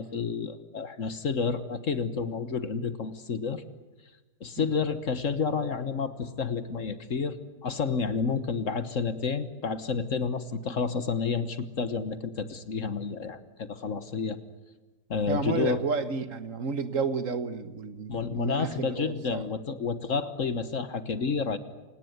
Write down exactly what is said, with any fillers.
مثل احنا السدر، اكيد انتم موجود عندكم السدر. السدر كشجرة يعني ما بتستهلك مية كثير اصلا، يعني ممكن بعد سنتين بعد سنتين ونص انت خلاص اصلا هي مش محتاجة انك انت تسقيها مية، يعني كذا خلاص هي هي آه، معموله جذور للاجواء دي، يعني معمول للجو ده وال- من- والمناخ مناسبة اللي هو جدا الصعب. وت- وتغطي مساحة كبيرة.